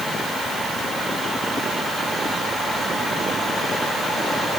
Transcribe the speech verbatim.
(no speech)